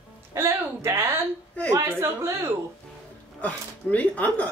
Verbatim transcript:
Hello, Dad. Hey, Why Draco. So blue? Uh, me? I'm not